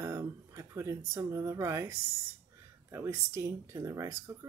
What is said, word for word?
Um, I put in some of the rice that we steamed in the rice cooker.